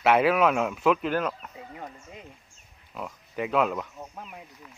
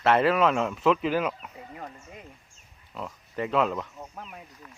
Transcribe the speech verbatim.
ตายเรื่องน้อยหน่อยสดอยู่ด้วยเนาะแตกยอดเลยดิอ๋อแตกยอดหรอปะออกมาใหม่ดิ